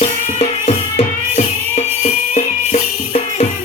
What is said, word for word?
(no speech)